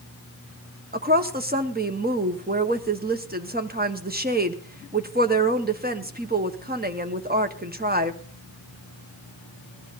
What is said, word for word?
Across the sunbeam move, wherewith is listed sometimes the shade, which for their own defence people with cunning and with art contrive.